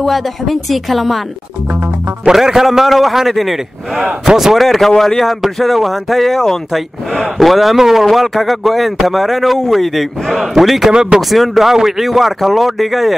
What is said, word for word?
waada xubintii kalamaan wareer kalamaana waxaan idin idhi foos wareerka waaliyahan bulshada wahantay ee oontay wadaamuhu walwal kaga go'een tamarana u weyday wali kama bogsin dhaawicii waarka loo dhigay